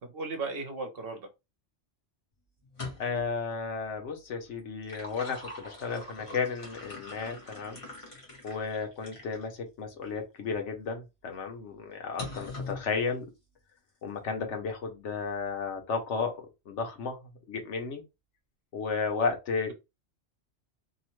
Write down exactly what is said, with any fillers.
طب قُل لي بقى إيه هو القرار ده؟ آآ بُص يا سيدي، هو أنا كنت باشتغل في مكانٍ ما تمام، وكنت ماسك مسؤوليات كبيرة جدًا تمام، أكتر ما تتخيّل، والمكان ده كان بياخد آه، طاقة ضخمة ج منّي، ووقت